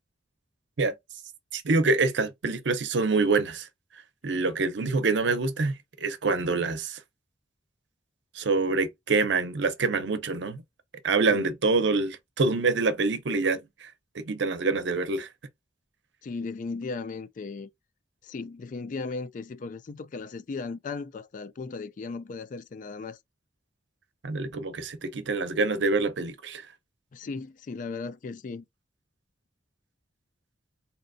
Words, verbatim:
Mira, si te digo que estas películas sí son muy buenas. Lo que único que no me gusta es cuando las sobrequeman, las queman mucho, ¿no? Hablan de todo el, todo un mes de la película y ya te quitan las ganas de verla. Sí, definitivamente, sí, definitivamente, sí, porque siento que las estiran tanto hasta el punto de que ya no puede hacerse nada más. Ándale, como que se te quitan las ganas de ver la película. Sí, sí, la verdad que sí.